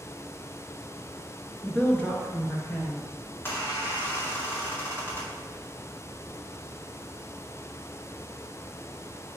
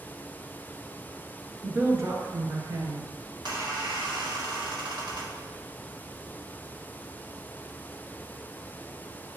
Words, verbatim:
The bill dropped from her hand.